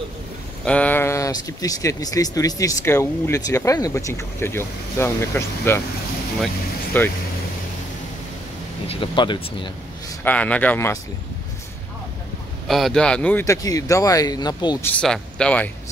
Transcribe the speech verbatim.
э, скептически отнеслись. Туристическая улица. Я правильно в ботинках у тебя делал? Да, мне кажется, да. Ну, стой. Ну, что-то падают с меня. А, нога в масле. А, да, ну и такие, давай на полчаса, давай.